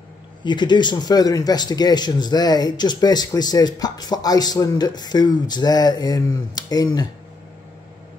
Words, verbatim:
You could do some further investigations there. It just basically says packed for Iceland Foods there in in